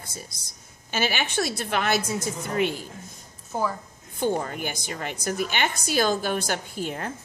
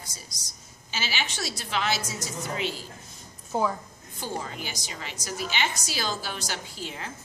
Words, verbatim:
axis. And it actually divides into three. Four. Four, yes, you're right. So the axial goes up here.